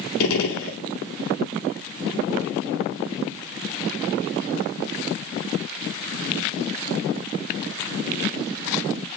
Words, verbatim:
(no speech)